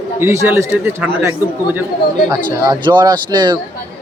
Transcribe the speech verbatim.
Initial স্টেজে ঠান্ডাটা একদম কমে যাবে। আচ্ছা, আর জ্বর আসলে